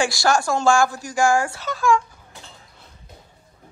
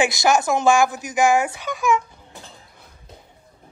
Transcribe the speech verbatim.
Take shots on live with you guys. Haha.